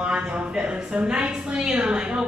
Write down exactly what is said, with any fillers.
on, they all fit like so nicely, and I'm like, oh